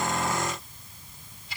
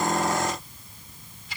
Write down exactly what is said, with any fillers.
(no speech)